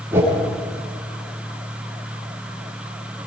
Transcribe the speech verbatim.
(no speech)